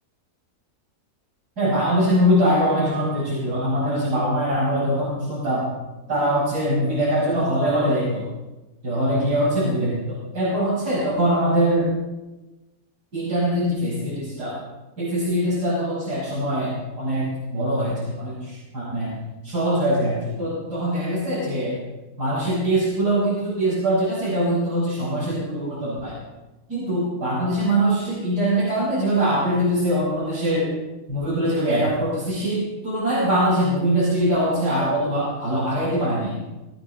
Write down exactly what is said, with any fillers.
হ্যাঁ, বাংলাদেশের মুভি তো আগে অনেক জনপ্রিয় ছিল। আমাদের হচ্ছে বাবা মায়ের আমরা যখন শুনতাম, তারা হচ্ছে মুভি দেখার জন্য হলে হলে যাইতো, যে হলে গিয়ে হচ্ছে মুভি দেখতো। এরপর হচ্ছে তখন আমাদের ইন্টারনেটের যে ফেসিলিটিসটা, এই ফেসিলিটিসটা তো হচ্ছে একসময় অনেক বড় হয়েছে, অনেক মানে সহজ হয়ে যায় আর কি। তো তখন দেখা গেছে যে মানুষের টেস্ট গুলোও কিন্তু টেস্ট বার যেটা সেটাও কিন্তু হচ্ছে সময়ের সাথে পরিবর্তন হয়। কিন্তু বাংলাদেশের মানুষ ইন্টারনেটের কারণে যেভাবে আপডেট হতেছে, অন্য দেশের মুভিগুলো যেভাবে অ্যাডাপ্ট করতেছে, সেই তুলনায় বাংলাদেশের মুভি ইন্ডাস্ট্রিটা হচ্ছে আর কত ভালো আগাইতে পারে নাই।